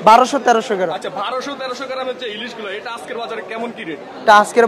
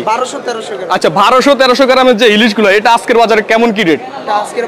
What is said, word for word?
বারোশো তেরোশো গ্রাম। আচ্ছা বারোশো তেরোশো গ্রামের যে ইলিশগুলো এটা আজকের বাজারে কেমন কি রেট? এটা আজকের